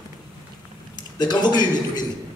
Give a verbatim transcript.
reka mvuge ibi bintu bine